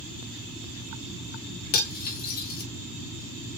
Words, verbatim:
(no speech)